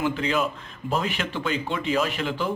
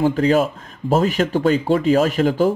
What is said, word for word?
మంత్రిగా భవిష్యత్తుపై కోటి ఆశలతో